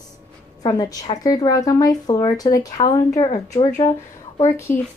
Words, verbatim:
From the checkered rug on my floor to the calendar of Georgia O'Keeffe's